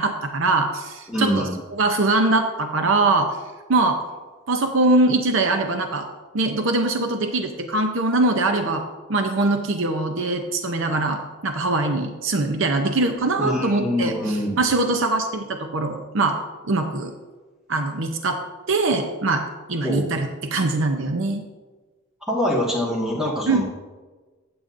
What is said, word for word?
あったから、ちょっとそこが不安だったから、まあ、パソコンいちだいあれば、なんか、ね、どこでも仕事できるって環境なのであれば、まあ、日本の企業で勤めながら、なんかハワイに住むみたいなできるかなと思って、まあ、仕事探してみたところ、まあ、うまく、あの、見つかって、まあ、今に至るって感じなんだよね。ハワイはちなみになんかその、うん、